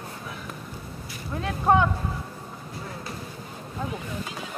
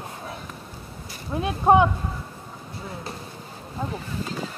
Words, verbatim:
We need cut. 아이고.